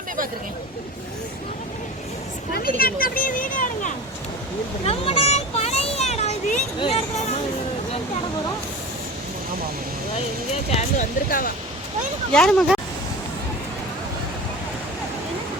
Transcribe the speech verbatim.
பாத்துர்க்கேன். அமிதா அப்படியே வீடியோ எடுங்க. ரொம்ப நாள் பழைய இடம் இது. இந்த இடத்துல தேட போறோம். ஆமா ஆமா. எங்க சேர்ந்து வந்திருக்காவா? யாரு மகா?